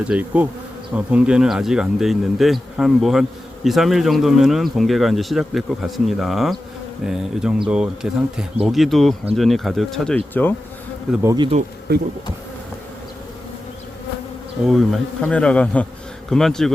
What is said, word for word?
있고 어, 번개는 아직 안 돼 있는데 한 뭐 한 이, 삼 일 정도면은 번개가 이제 시작될 것 같습니다. 네, 이 정도 이렇게 상태. 먹이도 완전히 가득 차져 있죠. 그래서 먹이도 아이고 어우 카메라가 그만 찍어